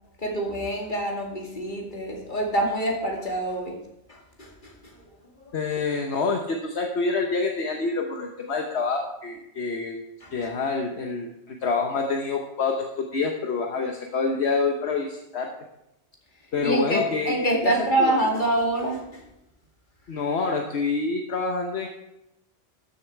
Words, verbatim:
que tú vengas, nos visites, o estás muy despachado hoy? Eh, no, es que tú sabes que hoy era el día que tenía libre por el tema del trabajo, que, que, que ajá, el, el, el trabajo me ha tenido ocupado todos estos días, pero ajá, había sacado el día de hoy para visitarte. Pero ¿Y en, bueno, qué, que, ¿en qué estás trabajando ahora? No, ahora estoy trabajando en